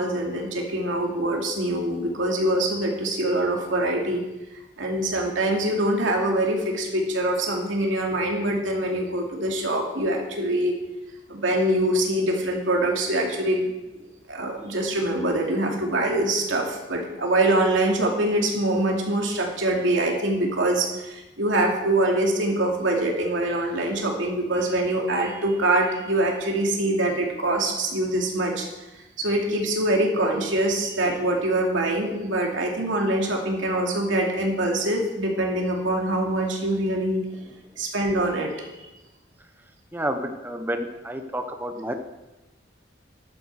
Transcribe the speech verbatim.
and then checking out what's new, because you also get to see a lot of variety. And sometimes you don't have a very fixed picture of something in your mind, but then when you go to the shop, you actually, when you see different products, you actually uh, just remember that you have to buy this stuff. But while online shopping, it's more much more structured way, I think, because you have to always think of budgeting while online shopping, because when you add to cart, you actually see that it costs you this much. So it keeps you very conscious that what you are buying. But I think online shopping can also get impulsive depending upon how much you really spend on it. Yeah, but uh, when I talk about my